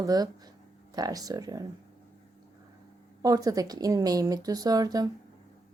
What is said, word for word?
alıp ters örüyorum. Ortadaki ilmeğimi düz ördüm.